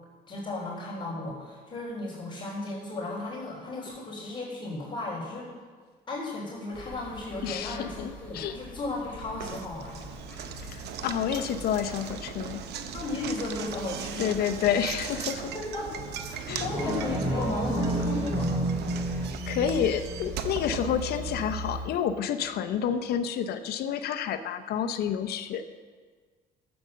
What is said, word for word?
就是在网上看到过，就是你从山间坐，然后它那个它那个速度其实也挺快的，就是安全措施看上去是有点让人惊悚，就是坐上去超级好玩。啊，我也去坐了小火车。啊，你也去坐过小火车？对对对。可以，那个时候天气还好，因为我不是纯冬天去的，只是因为它海拔高，所以有雪。